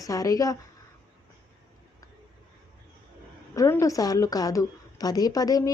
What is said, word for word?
సారిగా రెండు సార్లు కాదు, పదే పదే మీ